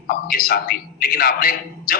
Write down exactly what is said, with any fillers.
आपके साथी, लेकिन आपने जब